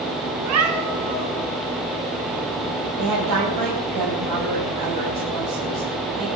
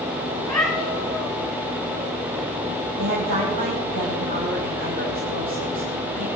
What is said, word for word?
I had done like the normal emergencies.